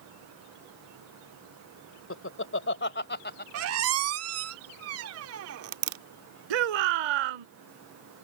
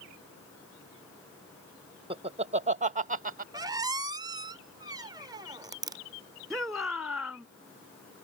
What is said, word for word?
(no speech)